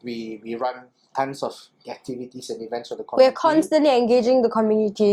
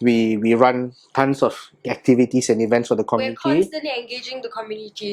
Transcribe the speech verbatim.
we we run tons of activities and events for the community. We're constantly engaging the community.